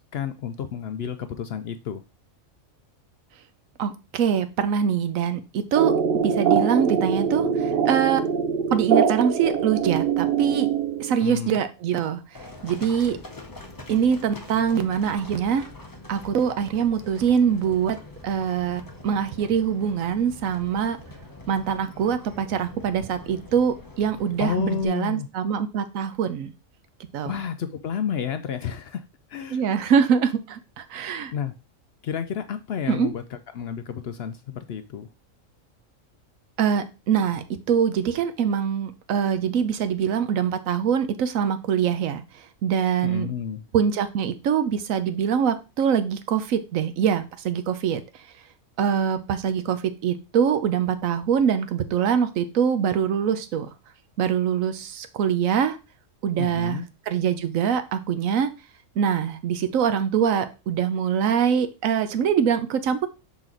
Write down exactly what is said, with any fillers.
kan untuk mengambil keputusan itu. Oke, pernah nih dan itu bisa dibilang ceritanya tuh, eee, kalau diingat sekarang sih lucu ya, tapi serius Mmm. juga gitu. Jadi ini tentang gimana akhirnya aku tuh akhirnya mutusin buat, eee, mengakhiri hubungan sama mantan aku atau pacar aku pada saat itu yang udah berjalan Oh. selama empat tahun, gitu. Wah, cukup lama ya ternyata. Iya. Nah, kira-kira apa yang Mhm. membuat Kakak mengambil keputusan seperti itu? Eee, nah itu, jadi kan emang, eee, jadi bisa dibilang udah empat tahun itu selama kuliah ya, dan Mhm. puncaknya itu bisa dibilang waktu lagi Covid deh, iya pas lagi Covid. Eee, pas lagi Covid itu udah empat tahun dan kebetulan waktu itu baru lulus tuh, baru lulus kuliah, udah Mhm. kerja juga akunya. Nah di situ orang tua udah mulai, eee, sebenarnya dibilang ikut campur